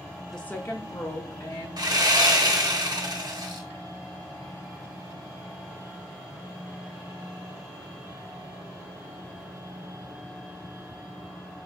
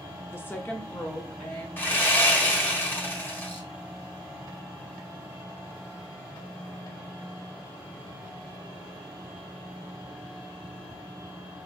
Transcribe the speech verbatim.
the second probe and